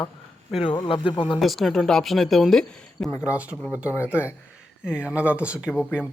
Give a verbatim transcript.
మీరు లబ్ధి పొందండి చేసుకునేటువంటి ఆప్షన్ అయితే ఉంది. మీకు రాష్ట్ర ప్రభుత్వం అయితే ఈ అన్నదాత సుఖీభవ పీఎం